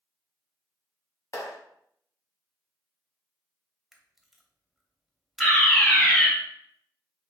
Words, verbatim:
(no speech)